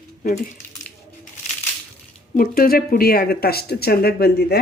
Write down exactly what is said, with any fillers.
ನೋಡಿ ಮುಟ್ಟಿದ್ರೆ ಪುಡಿ ಆಗುತ್ತೆ, ಅಷ್ಟು ಚೆಂದಾಗಿ ಬಂದಿದೆ.